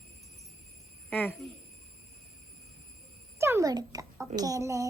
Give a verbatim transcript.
ആ ചമ്പെടുക്കാം. ഓക്കെ അല്ലേ?